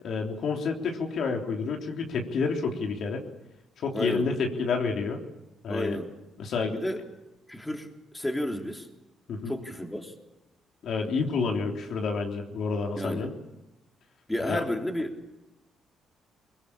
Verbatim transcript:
Eee, bu konsepte çok iyi ayak uyduruyor çünkü tepkileri çok iyi bir kere. Çok Aynen yerinde öyle. tepkiler veriyor. Aynen. Eee, Bir mesela de küfür seviyoruz biz. Hı hı. Çok küfürbaz. Evet, iyi kullanıyor küfürü de bence bu arada Yani Hasan Can. bir her Ya bölümde bir